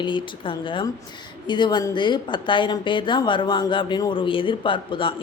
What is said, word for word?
வெளியிட்டிருக்காங்க. இது வந்து பத்தாயிரம் பேர் தான் வருவாங்க அப்படின்னு ஒரு எதிர்பார்ப்பு தான்.